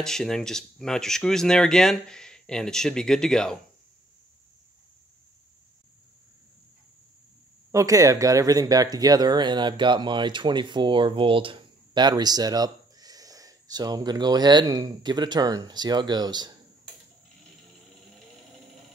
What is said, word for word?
and then just mount your screws in there again, and it should be good to go. Okay, I've got everything back together, and I've got my twenty-four volt battery set up. So I'm going to go ahead and give it a turn, see how it goes.